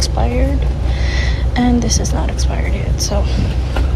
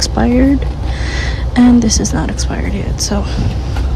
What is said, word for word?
expired, and this is not expired yet, so